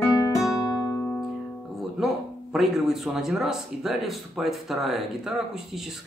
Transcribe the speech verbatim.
Вот. Но проигрывается он один раз, и далее вступает вторая гитара акустическая.